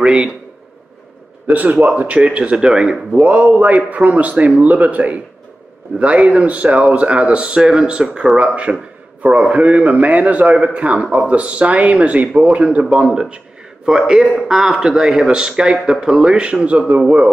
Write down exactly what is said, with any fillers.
read, this is what the churches are doing. While they promise them liberty, they themselves are the servants of corruption. For of whom a man is overcome, of the same is he brought into bondage. For if after they have escaped the pollutions of the world,